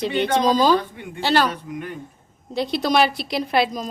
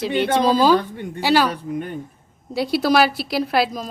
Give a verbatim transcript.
veg momo এ নাও দেখি তোমার chicken fried momo